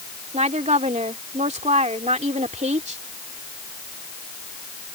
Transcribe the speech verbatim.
Neither governor, nor squire, not even a page?